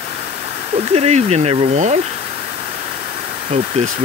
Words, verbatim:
Well, good evening, everyone. Hope this